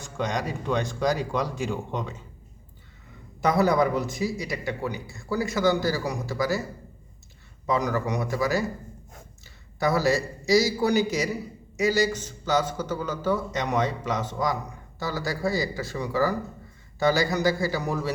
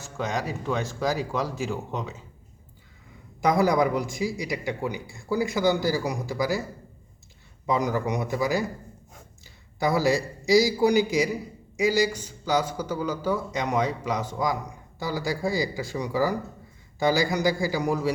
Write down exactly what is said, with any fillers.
Square into Y square equal zero হবে। তাহলে আবার বলছি এটা একটা কনিক। কনিক সাধারণত এরকম হতে পারে বা অন্যরকম হতে পারে। তাহলে এই কনিকের এল এক্স প্লাস কত বলতো এম ওয়াই প্লাস ওয়ান। তাহলে দেখো এই একটা সমীকরণ। তাহলে এখানে দেখো এটা মূল